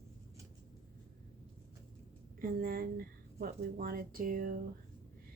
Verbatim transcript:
And then what we want to do